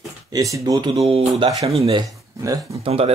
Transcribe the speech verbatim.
esse duto do, da chaminé, né? Então tá